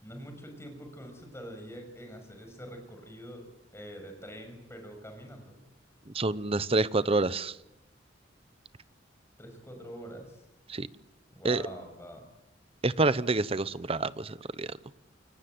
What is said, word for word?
No es mucho el tiempo que uno se tardaría en hacer ese recorrido eh, de tren, pero caminando. Son unas tres cuatro horas. Tres, cuatro horas. Sí. Eh, Wow, wow. es para gente que está acostumbrada, pues en realidad, ¿no?